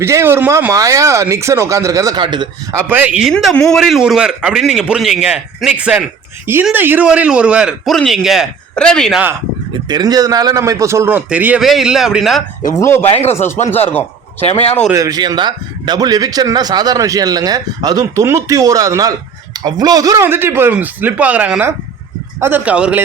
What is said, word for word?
விஜய் வர்மா, மாயா, Nixon உட்காந்துருக்கிறத காட்டுது. அப்போ இந்த மூவரில் ஒருவர் அப்படின்னு நீங்கள் புரிஞ்சிங்க நிக்சன், இந்த இருவரில் ஒருவர் புரிஞ்சிங்க ரவீனா. தெரிஞ்சதுனால நம்ம இப்போ சொல்கிறோம், தெரியவே இல்லை அப்படின்னா எவ்வளோ பயங்கர சஸ்பென்ஸாக இருக்கும். செமையான ஒரு விஷயந்தான். டபுள் எவிக்ஷன்னா சாதாரண விஷயம் இல்லைங்க. அதுவும் தொண்ணூற்றி ஓராவது நாள் அவ்வளோ தூரம் வந்துட்டு இப்போ ஸ்லிப் ஆகுறாங்கன்னா அதற்கு அவர்களே